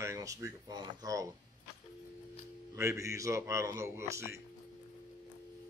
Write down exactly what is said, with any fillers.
I ain't gonna speakerphone and call him. Maybe he's up, I don't know, we'll see.